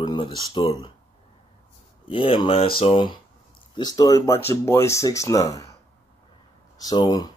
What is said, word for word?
Another story. Yeah, man, so this story about your boy six nine. So